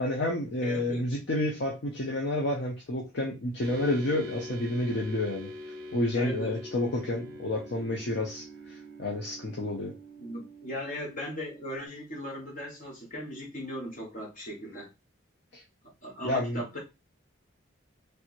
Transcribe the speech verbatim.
Hani hem Şey e, yapıyor. müzikte bir farklı kelimeler var hem kitap okurken kelimeler yazıyor. Aslında birbirine girebiliyor yani. O yüzden e, Evet. kitap okurken odaklanma işi biraz yani sıkıntılı oluyor. Yani evet, ben de öğrencilik yıllarımda ders çalışırken müzik dinliyorum çok rahat bir şekilde. A- Ama Yani kitapta